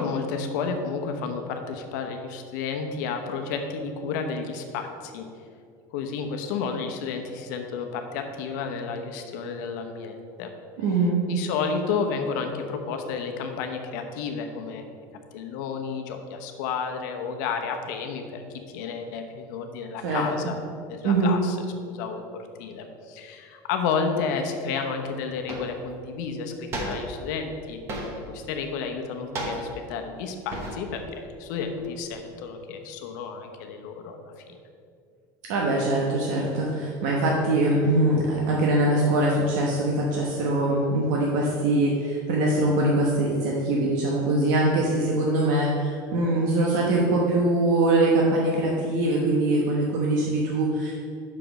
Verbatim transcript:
Molte scuole comunque fanno partecipare gli studenti a progetti di cura degli spazi, così in questo modo gli studenti si sentono parte attiva nella gestione dell'ambiente. Di Mh-mh. solito vengono anche proposte delle campagne creative come cartelloni, giochi a squadre o gare a premi per chi tiene più in ordine la Certo. casa, nella classe, Mh-mh. scusa, o il cortile. A volte si creano anche delle regole condivise scritte dagli studenti. Queste regole aiutano tutti a rispettare gli spazi perché gli studenti sentono che sono anche dei loro alla fine. Ah beh, certo, certo. Ma infatti, mhmm, anche nella mia scuola è successo che facessero un po' di questi prendessero un po' di queste iniziative, diciamo così, anche se secondo me, mhmm, sono state un po' più le campagne creative, quindi quelle come dicevi tu,